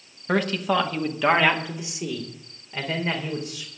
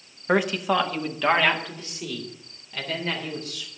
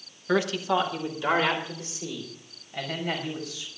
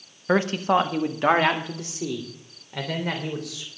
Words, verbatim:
First he thought he would dart out into the sea, and then that he would spring